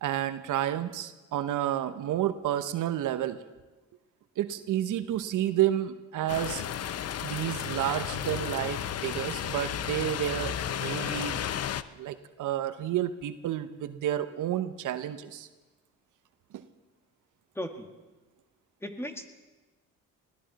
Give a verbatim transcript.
and triumphs on a more personal level. It's easy to see them as these large than life figures, but they were really like uh, real people with their own challenges. Totally. It makes